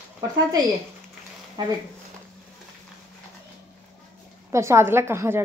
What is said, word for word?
प्रसाद चाहिए? प्रसाद ला कहाँ जा